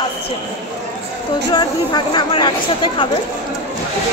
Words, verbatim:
আসছে। তোজো আর দুই ভাগনা আমার একসাথে খাবে।